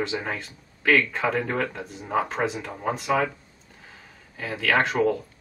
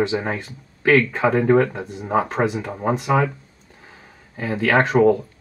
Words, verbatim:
There's a nice big cut into it that is not present on one side. And the actual